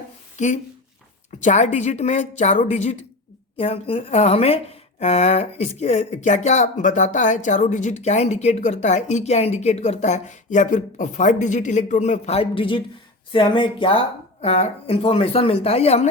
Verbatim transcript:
कि चार डिजिट में चारों डिजिट हमें आ, इसके क्या क्या बताता है, चारों डिजिट क्या इंडिकेट करता है, ई क्या इंडिकेट करता है, या फिर फाइव डिजिट इलेक्ट्रोड में फाइव डिजिट से हमें क्या इंफॉर्मेशन मिलता है, ये हमने